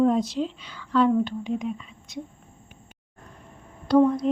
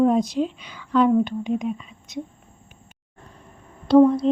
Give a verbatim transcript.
আছে আর আমি তোমাদের দেখাচ্ছি। তোমাদের